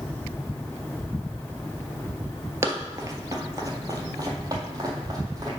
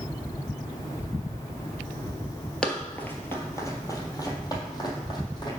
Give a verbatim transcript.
(no speech)